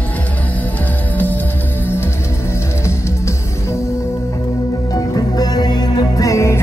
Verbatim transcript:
(no speech)